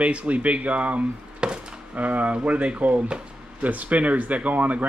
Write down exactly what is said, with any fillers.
basically big, um, uh, what are they called? The spinners that go on the ground.